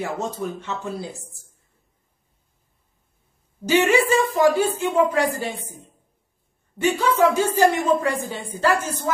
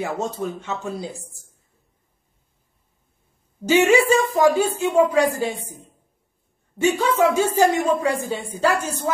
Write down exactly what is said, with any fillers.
what will happen next. The reason for this Igbo presidency, because of this same Igbo presidency, that is why